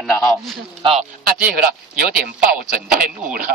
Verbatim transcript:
然后，哦，啊，这个啦有点暴枕天物了。